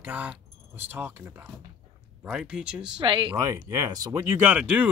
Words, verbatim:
guy was talking about. Right, Peaches? Right. Right, yeah. So what you gotta do